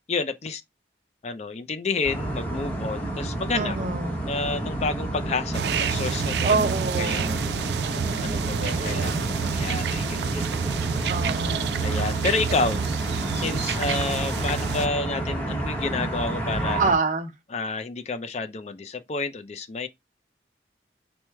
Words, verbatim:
'Yun at least ano, intindihin, mag-move on, ta's maghanap Mm. na ng bagong paghasa, ng source na kung ano man Oo. kailangan, ano ba ba yung kailangan intindihin. Ayan, pero ikaw, since, ah, paano ka natin ano ba yung ginagawa mo para, Oo. ah, hindi ka masyadong ma-disappoint o dismay?